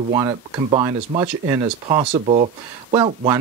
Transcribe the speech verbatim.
want to combine as much in as possible. Well, one